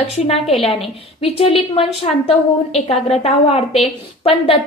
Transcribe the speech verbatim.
दक्षिणा केल्याने विचलित मन शांत होऊन एकाग्रता वाढते. पण